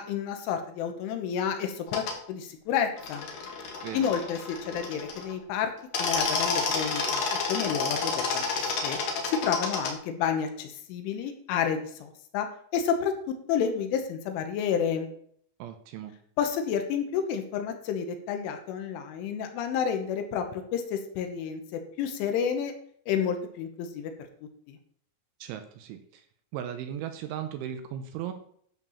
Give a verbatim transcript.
in una sorta di autonomia e soprattutto di sicurezza. Vero. Inoltre sì, c'è da dire che nei parchi come la Galleria Trinita e come l'Orlo del Valsecche si trovano anche bagni accessibili, aree di sosta e soprattutto le guide senza barriere. Ottimo. Posso dirti in più che informazioni dettagliate online vanno a rendere proprio queste esperienze più serene e molto più inclusive per tutti. Certo, sì. Guarda, ti ringrazio tanto per il confronto